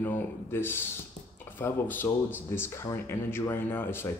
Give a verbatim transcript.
You know, this five of swords, this current energy right now, it's like